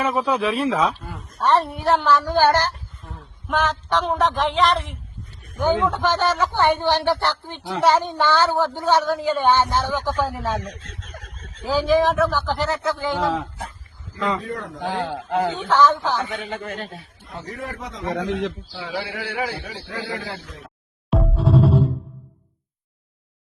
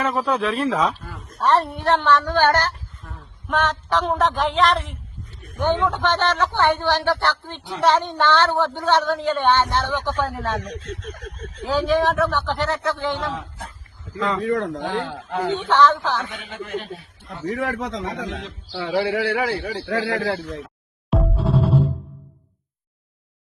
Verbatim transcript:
కొత్త జరిగిందా మీద మందు ఆడ మొత్తం ఉండ గయ్యాడి గైగుంట పదార్లకు ఐదు వందలు తక్కువ ఇచ్చిందని నాలుగు వద్దులు కడగనియలే ఆ నలభై ఒక్క పని నన్ను ఏం చేయమంటావు మొక్క సెరట్లకు చేయడం కాదు